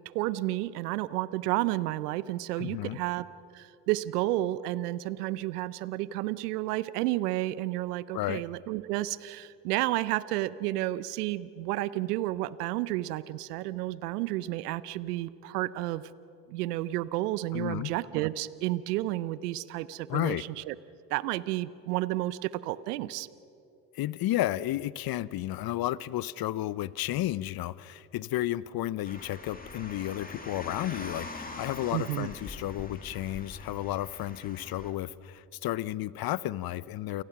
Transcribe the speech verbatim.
towards me, and I don't want the drama in my life, and so you could Mhm. have this goal, and then sometimes you have somebody come into your life anyway, and you're like, Right. "Okay, let me just now I have to, you know, see what I can do or what boundaries I can set," and those boundaries may actually be part of, you know, your goals and your Mhm. objectives in dealing with these types of Right. relationships. That might be one of the most difficult things. It yeah, it, it can be, you know, and a lot of people struggle with change, you know. It's very important that you check up in the other people around you. Like I have a lot of Mhm. friends who struggle with change, have a lot of friends who struggle with starting a new path in life, and they're